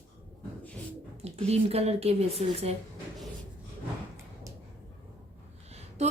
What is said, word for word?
Green colour के vessels है। तो